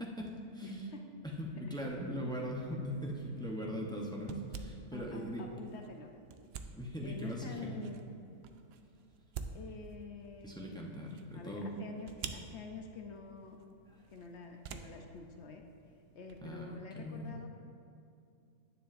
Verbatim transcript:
Claro, lo guardo. Lo guardo de todas formas. Pero, apúntatelo. ¿De qué vas a hacer? Eh, ¿Qué suele cantar? De a todo. Ver, hace años, hace años que, no, que, no la, que no la escucho, ¿eh? eh pero ah, la he recordado